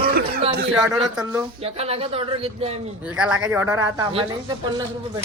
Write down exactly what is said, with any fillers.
दुसरी ऑर्डर चाललो. एका लाखाची ऑर्डर घेतली आम्ही. एका लाखाची ऑर्डर आता आम्हाला पन्नास रुपये